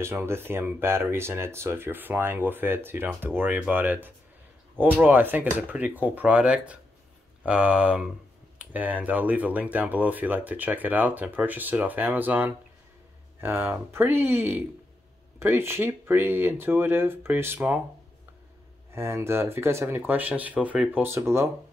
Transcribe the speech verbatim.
There's no lithium batteries in it, so if you're flying with it, you don't have to worry about it. Overall, I think it's a pretty cool product. Um, and I'll leave a link down below if you'd like to check it out and purchase it off Amazon. Um, pretty, pretty cheap, pretty intuitive, pretty small. And uh, if you guys have any questions, feel free to post it below.